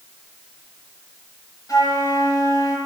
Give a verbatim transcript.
(no speech)